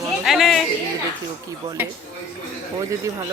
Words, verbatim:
দেখি ও কি বলে। ও যদি ভালো